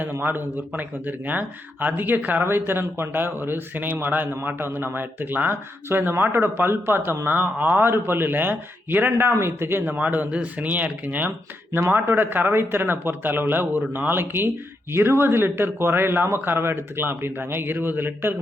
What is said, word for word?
இந்த மாடு வந்து விற்பனைக்கு வந்துருங்க. அதிக கறவை திறன் கொண்ட ஒரு சினை மாடாக இந்த மாட்டை வந்து நம்ம எடுத்துக்கலாம். ஸோ இந்த மாட்டோட பல் பார்த்தோம்னா ஆறு பல்லில் இரண்டாம் ஈத்துக்கு இந்த மாடு வந்து சினையாக இருக்குங்க. இந்த மாட்டோட கறவை திறனை பொறுத்த அளவில் ஒரு நாளைக்கு இருபது லிட்டர் குறை இல்லாமல் கறவை எடுத்துக்கலாம் அப்படின்றாங்க. இருபது லிட்டருக்கு